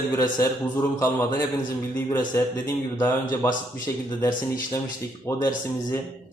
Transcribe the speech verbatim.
bir eser, huzurum kalmadı. Hepinizin bildiği bir eser. Dediğim gibi daha önce basit bir şekilde dersini işlemiştik. O dersimizi